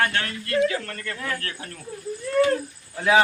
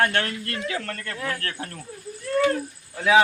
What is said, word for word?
નવીનજી કે મને કે ભૂંજે ખાનું અલ્યા